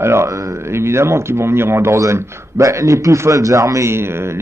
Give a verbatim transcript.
Alors, euh, évidemment qu'ils vont venir en Dordogne. Ben, les plus folles armées, euh,